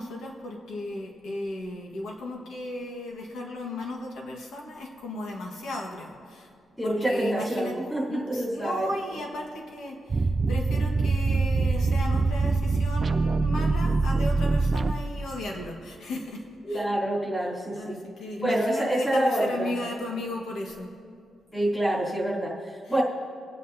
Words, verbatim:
nosotras porque eh, igual como que dejarlo en manos de otra persona es como demasiado, creo. Porque mucha tentación. No, y aparte que prefiero que sea nuestra decisión mala a de otra persona y odiarlo. Claro, claro, sí, sí. Bueno, esa, esa era ser amiga de tu amigo por eso. Sí, claro, sí, es verdad. Bueno.